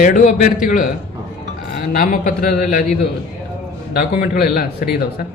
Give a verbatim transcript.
ಎರಡೂ ಅಭ್ಯರ್ಥಿಗಳು ನಾಮಪತ್ರದಲ್ಲಿ ಅದು ಇದು ಡಾಕ್ಯುಮೆಂಟ್ಗಳೆಲ್ಲ ಸರಿ ಇದಾವೆ ಸರ್?